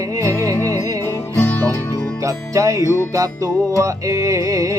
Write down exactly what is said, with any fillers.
ต้องอยู่กับใจอยู่กับตัวเอง